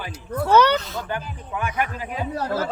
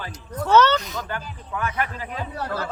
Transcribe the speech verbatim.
পাইনি ও ব্যাগ কলা খায় তুই নাকি